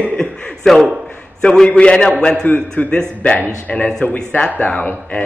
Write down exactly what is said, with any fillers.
so so we, we ended up went to, to this bench, and then so we sat down and